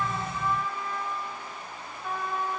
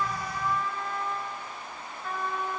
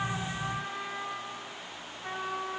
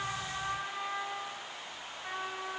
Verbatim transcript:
(no speech)